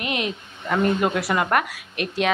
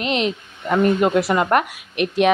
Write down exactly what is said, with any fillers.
এই আমি লোকেশ্যনৰ পৰা এতিয়া